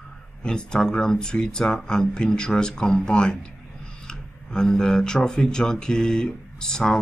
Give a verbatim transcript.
Instagram, Twitter, and Pinterest combined. And uh, Traffic Junkie serves